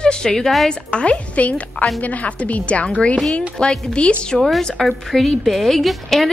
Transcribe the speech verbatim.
Just show you guys, I think I'm gonna have to be downgrading. Like, these drawers are pretty big, and